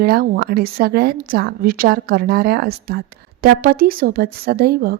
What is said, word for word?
मिळावू आणि सगळ्यांचा विचार करणाऱ्या असतात. त्या पतीसोबत सदैव